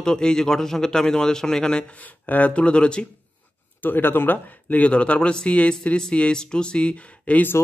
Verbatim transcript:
তো এই যে গঠন সংকেতটা আমি তোমাদের সামনে এখানে তুলে ধরেছি, তো এটা তোমরা লিখে ধরো। তারপরে C H three, C H two, C H O,